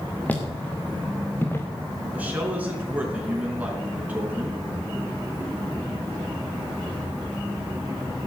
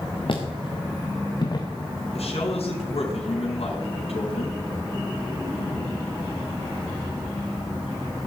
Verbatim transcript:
The shell isn't worth a human life, you told me.